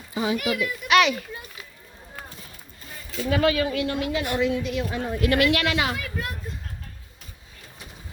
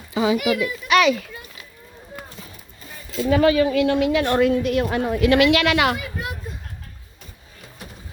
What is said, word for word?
Oh, ito. Ay! Tignan mo yung inumin yan or hindi yung ano. Inumin yan ano?